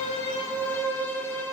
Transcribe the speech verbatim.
(no speech)